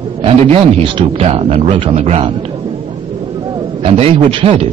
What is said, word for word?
And again he stooped down and wrote on the ground. And they which heard it